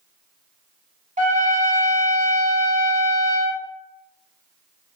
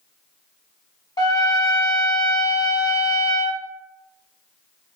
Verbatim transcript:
(no speech)